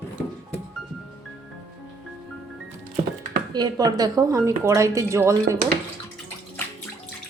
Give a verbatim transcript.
এরপর দেখো আমি কড়াইতে জল দেব।